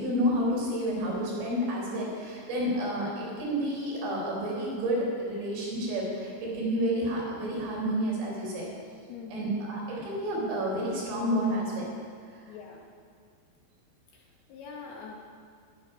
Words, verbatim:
you know how to save and how to spend as well, then uh, it can be uh, a very good relationship. It can be very ha- very harmonious, as you said, and uh, it can be a, a very strong bond as well. Yeah. Yeah.